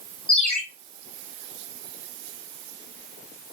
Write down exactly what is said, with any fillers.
(no speech)